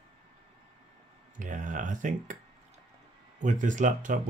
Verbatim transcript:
Yeah, I think with this laptop